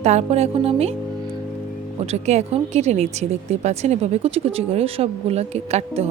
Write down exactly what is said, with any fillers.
তারপর এখন আমি ওটাকে এখন কেটে নিচ্ছি। দেখতেই পাচ্ছেন এভাবে কুচি কুচি করে সবগুলোকে কাটতে হবে।